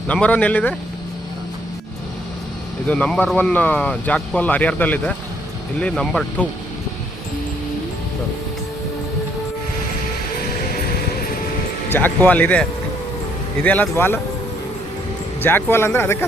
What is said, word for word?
Number one ಎಲ್ಲಿದೆ? ಇದು number one ಜಾಕ್ಪೋಲ್ ಹರಿಹರದಲ್ಲಿದೆ. ಇಲ್ಲಿ ನಂಬರ್ ಟೂ. ಜಾಕ್ ವಾಲ್ ಇದೆ. ಇದೆಲ್ಲ ವಾಲ್ ಜಾಕ್ ವಾಲ್ ಅಂದರೆ ಅದಕ್ಕೆ